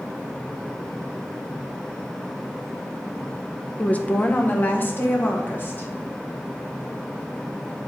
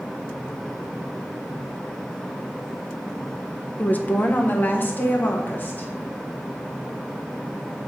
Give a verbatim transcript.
He was born on the last day of August,